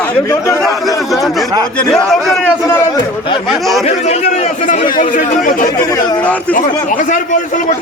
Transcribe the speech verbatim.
ఒకసారి పోలీసులు